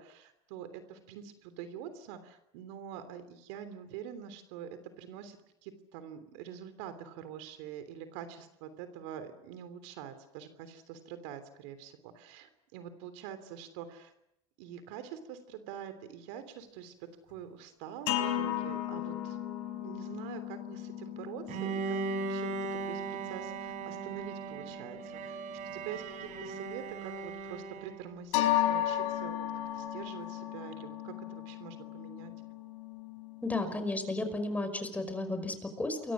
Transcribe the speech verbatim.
то это, в принципе, удаётся, но, а, я не уверена, что это приносит какие-то там результаты хорошие или качество от этого не улучшается, даже качество страдает, скорее всего. И вот получается, что и качество страдает, и я чувствую себя такой усталой в итоге, а вот не знаю, как мне с этим бороться и как вообще вот этот весь процесс остановить получается. Может, у тебя есть какие-то советы, как вот просто притормозить, научиться вот как-то сдерживать себя или вот как это вообще можно поменять? Да, конечно, я понимаю чувство твоего беспокойства.